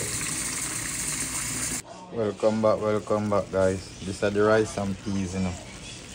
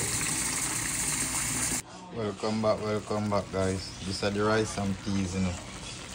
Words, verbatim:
Welcome back, welcome back guys. This is the rice and peas, you know.